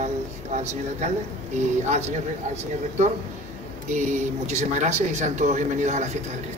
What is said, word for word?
Al, al señor alcalde y al señor, al señor rector, y muchísimas gracias y sean todos bienvenidos a la fiesta del Cristo.